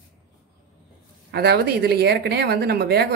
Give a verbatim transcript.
அதாவது இதில் ஏற்கனவே வந்து நம்ம வேக